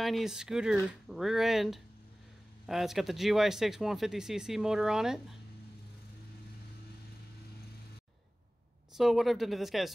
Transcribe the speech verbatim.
Chinese scooter rear end. Uh, it's got the G Y six one fifty C C motor on it. So what I've done to this guy is